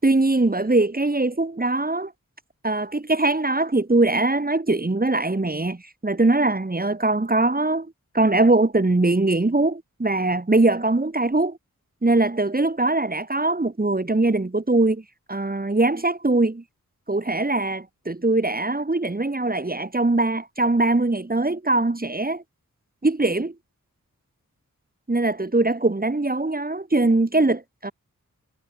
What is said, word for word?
Tuy nhiên bởi vì cái giây phút đó, ờ, cái cái tháng đó thì tôi đã nói chuyện với lại mẹ và tôi nói là mẹ ơi, con có con đã vô tình bị nghiện thuốc và bây giờ con muốn cai thuốc. Nên là từ cái lúc đó là đã có một người trong gia đình của tôi ờ, giám sát tôi. Cụ thể là tụi tôi đã quyết định với nhau là dạ trong ba trong ba mươi ngày tới con sẽ dứt điểm. Nên là tụi tôi đã cùng đánh dấu nó trên cái lịch